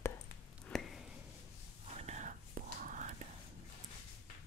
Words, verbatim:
una buona